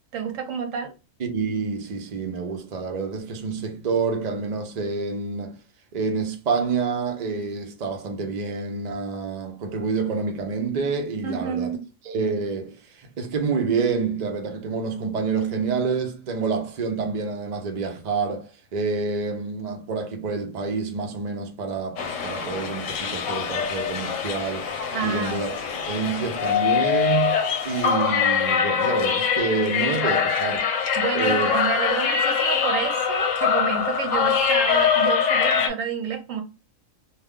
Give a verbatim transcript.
¿Te gusta como tal? Y sí, sí, me gusta. La verdad es que es un sector que al menos en, en España eh, está bastante bien ah, contribuido económicamente y la verdad Ujú. es que, es que muy bien. La verdad que tengo unos compañeros geniales. Tengo la opción también, además de viajar eh, por aquí, por el país, más o menos para, pues, para poder un poquito hacer el trabajo comercial y vender Ah, las experiencias también. Y bueno, la verdad es que no me puedo quejar. bueno, Eh, me alegro muchísimo por eso. Te comento que yo estaba, yo soy profesora de inglés, como